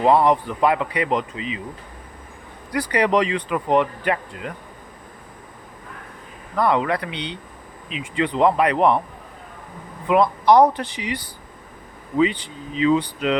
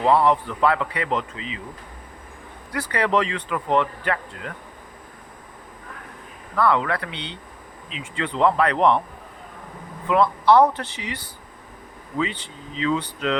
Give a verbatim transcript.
one of the fiber cable to you. This cable used for detector. Now let me introduce one by one. From outer sheath, which used